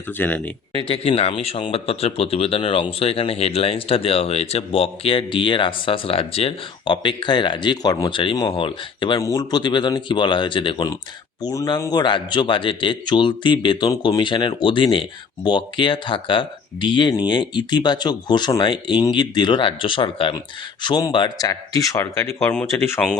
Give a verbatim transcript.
একটু জেনে নিই। এটি একটি নামী সংবাদপত্রের প্রতিবেদনের অংশ। এখানে হেডলাইন্সটা দেওয়া হয়েছে বকেয়া ডিএর আশ্বাস রাজ্যের, অপেক্ষায় রাজি কর্মচারী মহল। এবার মূল প্রতিবেদনে কি বলা হয়েছে দেখুন। পূর্ণাঙ্গ রাজ্য বাজেটে চলতি বেতন কমিশনের অধীনে বকেয়া থাকা ডিএ নিয়ে ইতিবাচক ঘোষণায় ইঙ্গিত দিল রাজ্য সরকার। সোমবার চারটি সরকারি কর্মচারী সংগঠন